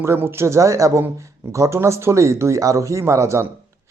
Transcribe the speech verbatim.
মুচড়ে যায় এবং ঘটনাস্থলেই দুই আরোহী মারা যান।